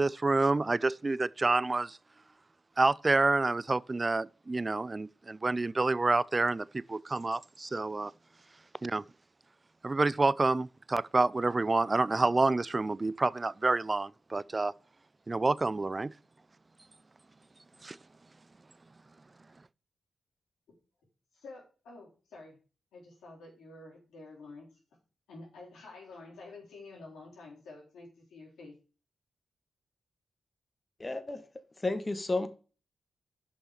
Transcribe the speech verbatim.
this room. I just knew that John was out there, and I was hoping that, you know, and, and Wendy and Billy were out there and that people would come up. So, uh, you know, everybody's welcome. Talk about whatever we want. I don't know how long this room will be. Probably not very long, but, uh, you know, welcome, Lorraine. So, oh, sorry. I just saw that you were there, Lawrence. And uh, hi, Lawrence. I haven't seen you in a long time, so it's nice to see your face. Yeah, thank you so